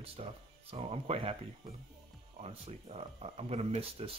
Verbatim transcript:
stuff. So I'm quite happy with, honestly. Uh, I'm gonna miss this